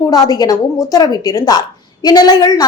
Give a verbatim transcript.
கூடாது எனவும் உத்தரவிட்டிருந்தார். இந்நிலையில்